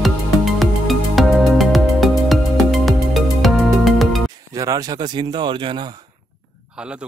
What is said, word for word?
जरार शाह का सीन था और जो है ना हालत